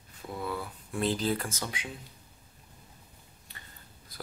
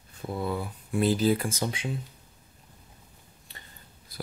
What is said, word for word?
for media consumption. So